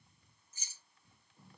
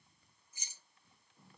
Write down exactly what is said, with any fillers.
(no speech)